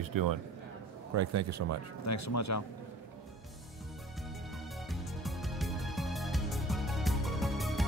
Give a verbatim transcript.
he's doing. Greg, thank you so much. Thanks so much, Al.